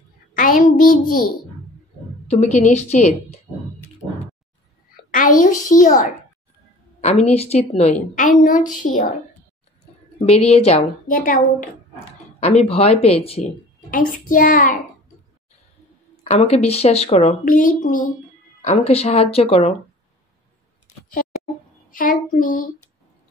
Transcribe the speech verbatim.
I am busy. তুমি কি নিশ্চিত? Are you sure? আমি নিশ্চিত নই। I am not sure. বেরিয়ে যাও। Get out. আমি ভয় পেয়েছি। I am scared. আমাকে বিশ্বাস করো। Believe me. আমাকে সাহায্য করো। Help, help me.